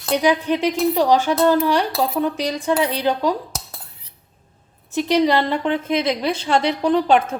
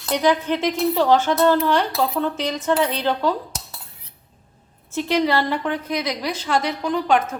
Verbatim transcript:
এটা খেতে কিন্তু অসাধারণ হয়। কখনো তেল ছাড়া এই রকম চিকেন রান্না করে খেয়ে দেখবে, স্বাদের কোনো পার্থক্য